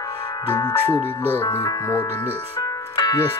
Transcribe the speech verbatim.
Do you truly love me more than this? Yes,